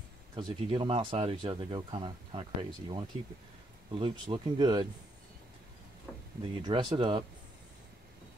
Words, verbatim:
because if you get them outside of each other, they go kind of kind of crazy. You want to keep the loops looking good. Then you dress it up.